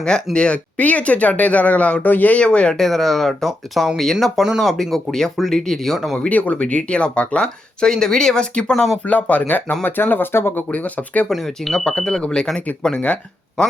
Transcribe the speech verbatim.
இந்த PHH அட்டைதாரர்களாகட்டும், AAY அட்டைதாரர்களாகட்டும், so அவங்க என்ன பண்ணணும் அப்படிங்கக்கூடிய ஃபுல் டீட்டெயிலையும் நம்ம வீடியோக்குள்ள போய் டீட்டெயிலாக பார்க்கலாம். ஸோ இந்த வீடியோவை ஸ்கிப் பண்ணாமல் ஃபுல்லாக பாருங்கள். நம்ம சேனலை ஃபஸ்ட்டாக பார்க்கக்கூடியவங்க சப்ஸ்கிரைப் பண்ணி வச்சுங்க, பக்கத்தில் இருக்க பெல் ஐகானை கிளிக் பண்ணுங்கள். வாங்க